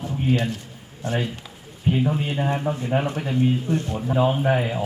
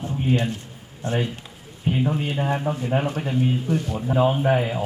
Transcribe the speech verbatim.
ทุเรียนอะไรเพียงเท่านี้นะฮะนอกจากนั้นเราก็จะมีพืชผลน้องได้